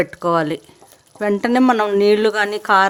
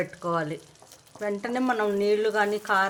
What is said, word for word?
పెట్టుకోవాలి. వెంటనే మనం నీళ్లు కానీ కారం